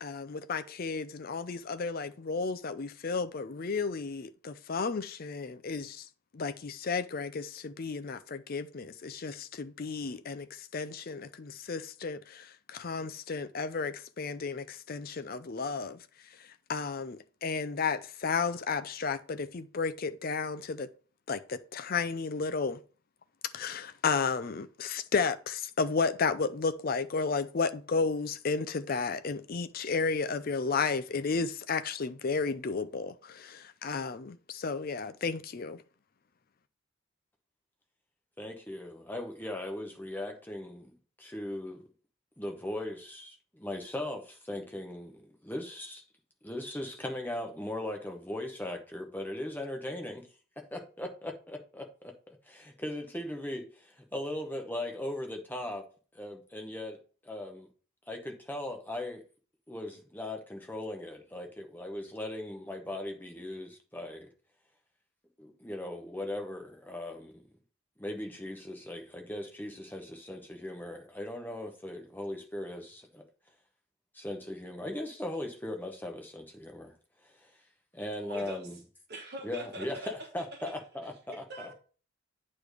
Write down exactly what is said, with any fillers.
um, with my kids and all these other like roles that we fill, but really the function is, like you said, Greg, is to be in that forgiveness. It's just to be an extension, a consistent, constant, ever expanding extension of love. Um, and that sounds abstract, but if you break it down to the like the tiny little um steps of what that would look like, or like what goes into that in each area of your life, it is actually very doable. Um, so yeah, thank you. Thank you. I w- yeah, I was reacting to the voice myself, thinking this this is coming out more like a voice actor, but it is entertaining. Because it seemed to be a little bit like over the top, uh, and yet um, I could tell I was not controlling it. Like it, I was letting my body be used by, you know, whatever. Um, maybe Jesus, I, I guess Jesus has a sense of humor. I don't know if the Holy Spirit has a sense of humor. I guess the Holy Spirit must have a sense of humor. And um, yeah, yeah.